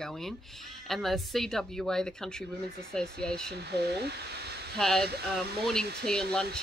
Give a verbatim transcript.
go in, and the C W A, the Country Women's Association Hall, had um, morning tea and lunch